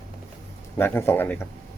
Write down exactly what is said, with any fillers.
ล้างทั้งสองอันเลยครับ